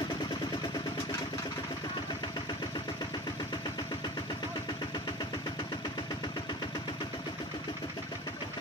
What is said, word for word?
(no speech)